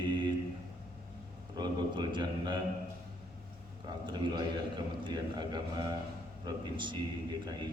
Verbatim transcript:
Rodotul Jannah, kantor wilayah Kementerian Agama Provinsi D K I